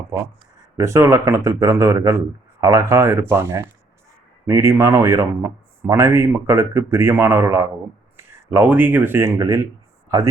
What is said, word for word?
அப்போ ரிஷப லக்கணத்தில் பிறந்தவர்கள் அழகாக இருப்பாங்க, மீடியமான உயரம், மனைவி மக்களுக்கு பிரியமானவர்களாகவும், லௌதீக விஷயங்களில்